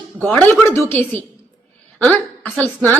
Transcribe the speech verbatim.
గోడలు కూడా దూకేసి అసలు స్నానం